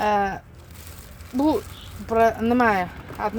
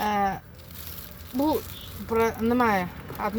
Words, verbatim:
bu ne